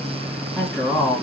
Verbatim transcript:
After all,